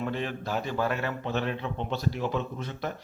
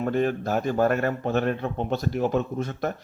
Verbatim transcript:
मध्ये दहा ते बारा ग्रॅम पंधरा लिटर पंपासाठी वापर करू शकता.